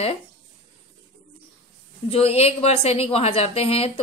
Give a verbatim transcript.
जो एक बार सैनिक वहां जाते हैं तो